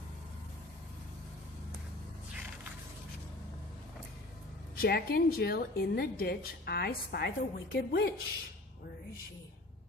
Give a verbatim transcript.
Jack and Jill in the ditch, I spy the wicked witch. Where is she?